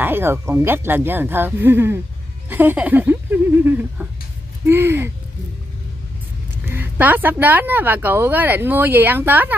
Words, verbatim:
Tái rồi còn ghét làm cho thơm. Tết sắp đến á, bà cụ có định mua gì ăn Tết không?